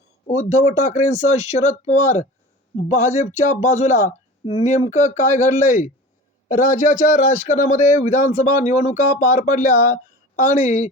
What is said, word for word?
उद्धव ठाकरेंसह शरद पवार भाजपच्या बाजूला, नेमकं काय घडलंय? राज्याच्या राजकारणामध्ये विधानसभा निवडणुका पार पडल्या आणि